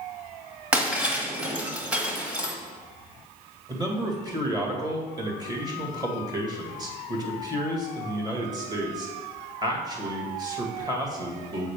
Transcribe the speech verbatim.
A number of periodical and occasional publications which appears in the United States actually surpasses the